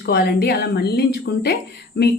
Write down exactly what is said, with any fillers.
మళ్ళించుకోవాలండి. అలా మళ్ళించుకుంటే మీకు